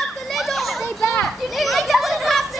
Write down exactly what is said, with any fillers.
The little. Stay back. You need to